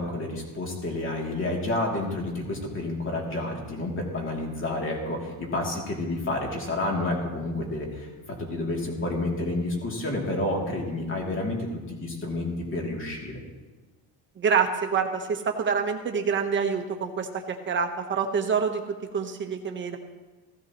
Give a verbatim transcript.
Con le risposte le hai le hai già dentro di te, questo per incoraggiarti, non per banalizzare, ecco, i passi che devi fare. Ci saranno, ecco, comunque delle il fatto di doversi un po' rimettere in discussione, però credimi, hai veramente tutti gli strumenti per riuscire. Grazie, guarda, sei stato veramente di grande aiuto con questa chiacchierata. Farò tesoro di tutti i consigli che mi hai dato.